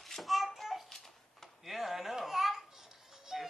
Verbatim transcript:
Yeah, I know.